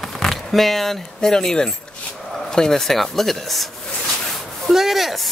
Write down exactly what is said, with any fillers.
Man, they don't even clean this thing up. Look at this. Look at this.